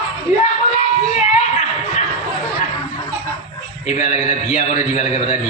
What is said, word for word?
বিয়া করে দিয়ে এবার লাগে বিয়া করে দিবা লাগে বেটা